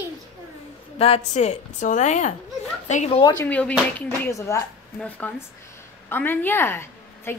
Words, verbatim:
That's it. So there, yeah. Thank you for watching. We'll be making videos of that, Nerf guns. Um, and yeah. Thank